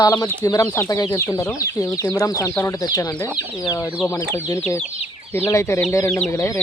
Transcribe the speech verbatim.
చాలామంది తిమిరం సంతకి అయితే వెళ్తున్నారు. తిమిరం సంత నుండి తెచ్చానండి. ఇదిగో మనకి దీనికి పిల్లలు అయితే రెండే రెండు మిగిలాయి.